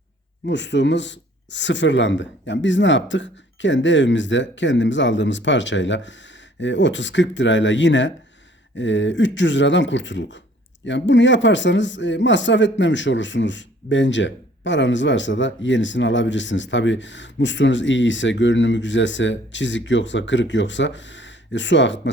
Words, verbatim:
musluğumuz sıfırlandı. Yani biz ne yaptık? Kendi evimizde kendimiz aldığımız parçayla otuz kırk lirayla yine üç yüz liradan kurtulduk. Yani bunu yaparsanız masraf etmemiş olursunuz bence. Paranız varsa da yenisini alabilirsiniz. Tabi musluğunuz iyi ise, görünümü güzelse, çizik yoksa, kırık yoksa, su akıtma